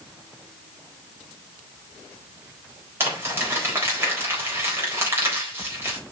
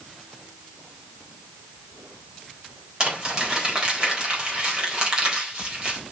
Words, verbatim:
(no speech)